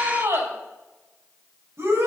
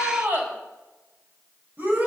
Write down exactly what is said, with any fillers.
(no speech)